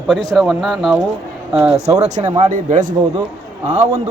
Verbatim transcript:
ಪರಿಸರವನ್ನು ನಾವು ಸಂರಕ್ಷಣೆ ಮಾಡಿ ಬೆಳೆಸಬಹುದು. ಆ ಒಂದು